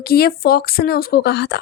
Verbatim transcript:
कि ये फॉक्स ने उसको कहा था।